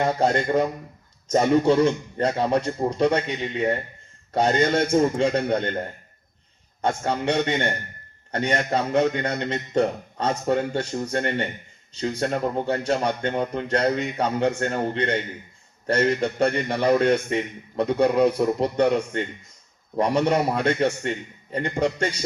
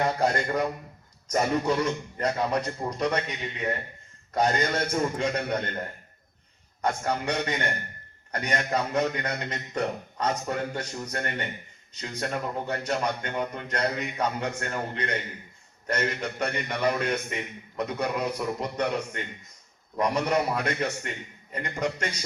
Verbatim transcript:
हा कार्यक्रम चालू करून या कामाची पूर्तता केलेली आहे. कार्यालयाचं उद्घाटन झालेलं आहे. आज कामगार दिन आहे आणि या कामगार दिनानिमित्त आजपर्यंत शिवसेनेने शिवसेना प्रमुखांच्या माध्यमातून ज्यावेळी कामगार सेना उभी राहिली त्यावेळी दत्ताजी नलावडे असतील, मधुकरराव सोरपोतदार असतील, वामनराव महाडिक असतील यांनी प्रत्येक